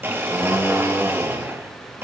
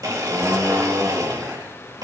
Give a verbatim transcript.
(no speech)